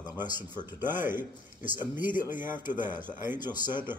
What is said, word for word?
The lesson for today is immediately after that, the angel said to